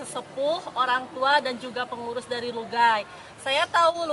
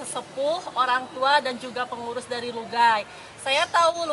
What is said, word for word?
sesepuh, orang tua, dan juga pengurus dari Lugai. Saya tahu